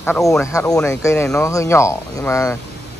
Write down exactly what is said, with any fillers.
hát o này, hát o này cây này nó hơi nhỏ nhưng mà